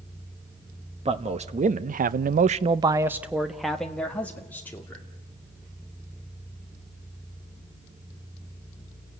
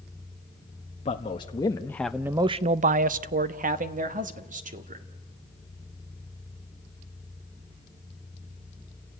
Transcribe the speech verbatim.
But most women have an emotional bias toward having their husband's children.